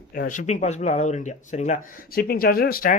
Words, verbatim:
Shipping possible all over India. சரிங்களா? Shipping charge stand